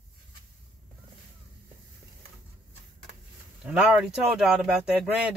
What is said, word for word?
And I already told y'all about that granddad.